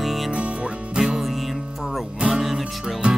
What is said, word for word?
million for a billion for a one in a trillion.